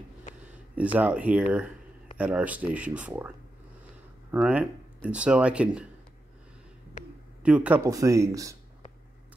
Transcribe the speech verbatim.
is out here at our station four. All right, and so I can do a couple things.